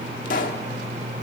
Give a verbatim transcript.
(no speech)